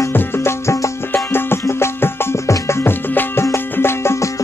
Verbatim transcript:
(no speech)